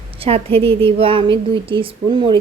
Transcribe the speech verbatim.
সাথে দিয়ে দিব আমি দুই টিস্পুন মরিচ